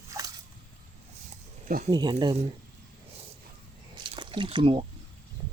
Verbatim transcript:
นี่เห็นเดิมสนุก